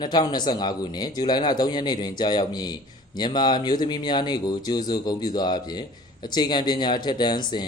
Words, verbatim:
နှစ်ထောင်နှစ်ဆယ့်ငါခုနှစ်ဇူလိုင်လသုံးရက်နေ့တွင်ကြာရောက်မည့်မြန်မာမျိုးသမီးများနေ့ကိုကြိုးဆိုဂုဏ်ပြုသောအဖြစ်အခြေခံပညာထက်တန်းစဉ်